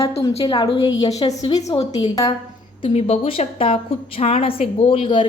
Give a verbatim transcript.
तुमचे लाडू हे यशस्वीच होतील. तुम्ही बघू शकता खूप छान असे गोल गर